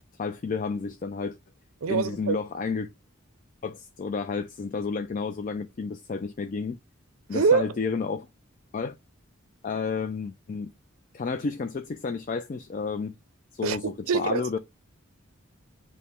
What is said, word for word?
total viele haben sich dann halt Jo, in also, diesem Loch eingekotzt oder halt sind da so lang, genau so lange geblieben, bis es halt nicht mehr ging. Und das war halt deren Aufgabe. Ähm, kann natürlich ganz witzig sein, ich weiß nicht, ähm, so, so Rituale oder